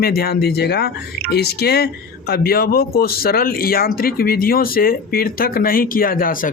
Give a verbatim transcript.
में ध्यान दीजिएगा, इसके अवयवों को सरल यांत्रिक विधियों से पृथक नहीं किया जा सकता।